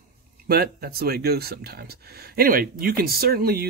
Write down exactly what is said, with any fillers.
But that's the way it goes sometimes. Anyway, you can certainly use